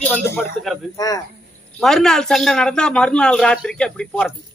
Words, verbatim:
வந்து படுத்துக்கிறது. மறுநாள் சண்டை நடந்தா மறுநாள் ராத்திரிக்கு அப்படி போறது.